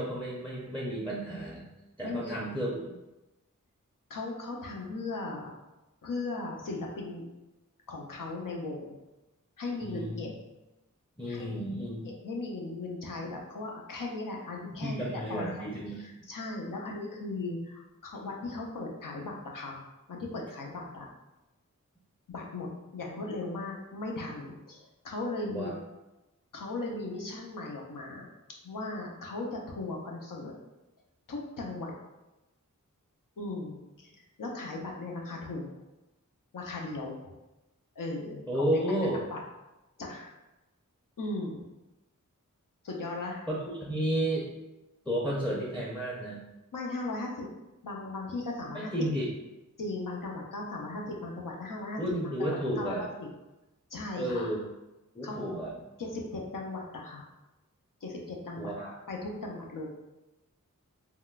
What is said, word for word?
ก็ไม่ไม่ไม่มีปัญหาแต่เขาทำเพื่อเขาเขาทำเพื่อเพื่อศิลปินของเขาในวงให้มีเงินเก็บให้มีให้มีเงินใช้แบบเขาว่าแค่นี้แหละอันแค่นี้แหละพอใช่แล้วอันนี้คือเขาวันที่เขาเปิดขายบัตรนะคะวันที่เปิดขายบัตรอะบัตรหมดอย่างรวดเร็วมากไม่ทันเขาเลยมีเขาเลยมีมิชชั่นใหม่ออกมาว่าเขาจะทัวร์คอนเสิร์ตทุกจังหวัดอืมแล้วขายบัตรในราคาถูกราคาเดียวเออโอ้ในระดับบัตรจ้ะอืมสุดยอดละเพราะนี้ตั๋วคอนเสิร์ตที่แพงมากนะไม่ห้าร้อยห้าสิบบางบางที่ก็สามร้อยห้าสิบจริงจริงบางจังหวัดก็สามร้อยห้าสิบบางจังหวัดก็ห้าร้อยห้าสิบบางจังหวัดก็เก้าร้อยห้าสิบใช่ค่ะเขาเจ็ดสิบเจ็ดจังหวัดอะค่ะเจ็ดสิบเจ็ดจังหวัดไปทุกจังหวัดเลย